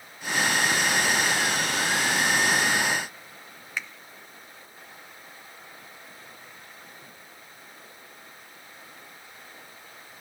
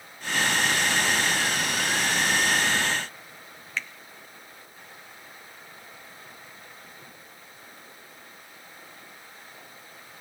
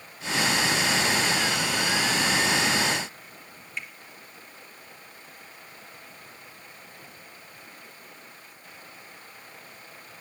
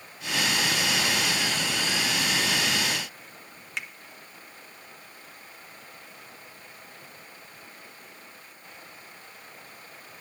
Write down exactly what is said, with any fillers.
(no speech)